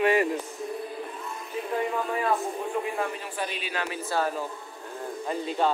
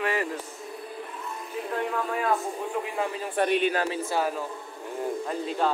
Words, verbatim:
Ngayon, chill kami mamaya, puputukin namin yung sarili namin sa ano, Anlika.